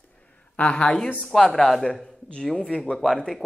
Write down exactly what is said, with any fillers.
A raiz quadrada de um vírgula quarenta e quatro